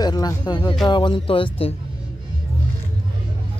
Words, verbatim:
Perla, acá bonito este.